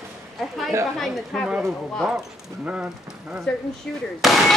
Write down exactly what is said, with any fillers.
I hide yeah, behind the tablet come out of a, a box, but not, not certain shooters.